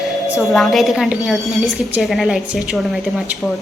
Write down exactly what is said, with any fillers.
So blog అయితే continue అవుతుందండి, skip చేయకుండా లైక్ చేసి చూడడం అయితే మర్చిపోవద్దు.